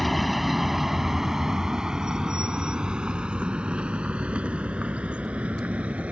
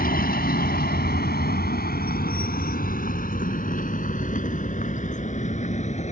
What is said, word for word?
(no speech)